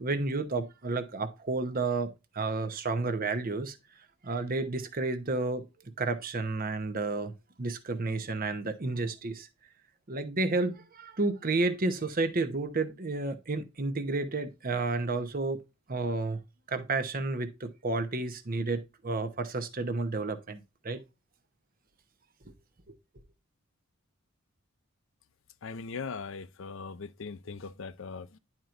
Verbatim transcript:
When youth up, like uphold the uh, stronger values, uh, they discourage the corruption and uh, discrimination and the injustice. Like they help to create a society rooted uh, in integrated uh, and also uh, compassion with the qualities needed uh, for sustainable development, right? I mean, yeah, if uh, we think, think of that uh,